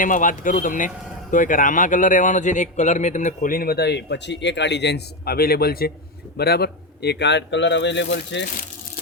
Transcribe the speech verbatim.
એમાં વાત કરું તમને તો એક રામા કલર રહેવાનો છે, એક કલર મેં તમને ખોલીને બતાવી પછી એક આ ડિઝાઇન્સ અવેલેબલ છે, બરાબર. એક આ કલર અવેલેબલ છે